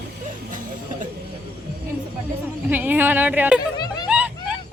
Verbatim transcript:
ನೋಡ್ರಿ